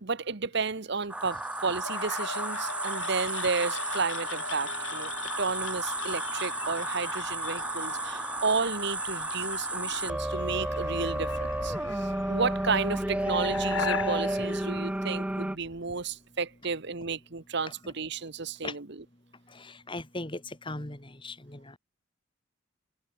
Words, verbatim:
but it depends on po- policy decisions. And then there's climate impact. You know autonomous electric or hydrogen vehicles all need to reduce emissions to make a real difference. What kind of technologies or policies do you think would be most effective in making transportation sustainable? I think it's a combination, you know.